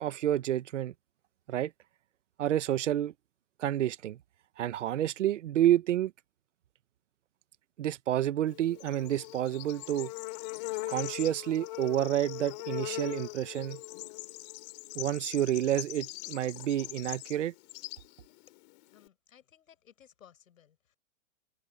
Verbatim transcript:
of your judgment, right? Or a social conditioning. And honestly, do you think this possibility I mean this possible to consciously override that initial impression once you realize it might be inaccurate? Um, I think that it is possible.